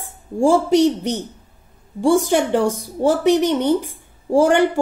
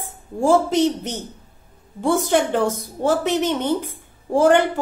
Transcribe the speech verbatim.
O P V, booster dose. O P V means oral